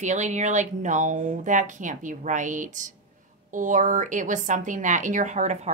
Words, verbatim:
feeling, you're like, no, that can't be right. Or it was something that in your heart of hearts,